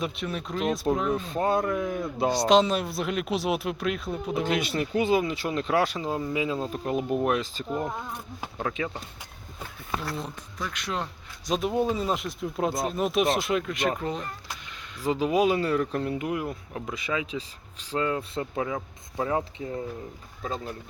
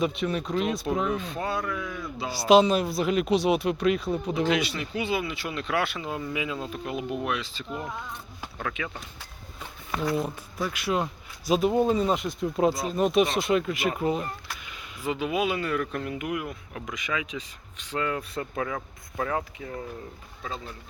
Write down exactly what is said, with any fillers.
Адаптивний круїз, правильно? Фари, да. Стан взагалі кузова, от ви приїхали, подивилися? Отличний кузов, нічого не крашено, міняно тільки лобове стекло, ракета. От. Так що задоволені нашою співпрацею, да, ну то да, все, що як очікували. Да. Задоволений, рекомендую, обращайтесь, все, все в порядку, порядна людина.